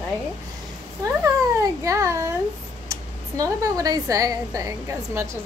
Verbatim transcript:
Right? Ah, I guess. It's not about what I say, I think, as much as